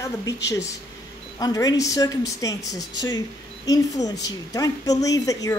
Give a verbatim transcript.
other bitches under any circumstances to influence you. Don't believe that you're